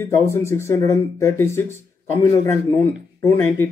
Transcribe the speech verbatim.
one thousand six hundred thirty-six, communal rank known two ninety-two.